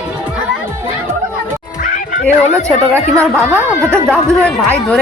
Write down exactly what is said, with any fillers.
এ হলো ছোট কাকিমার বাবা, আমাদের দাদুর ভাই ধরে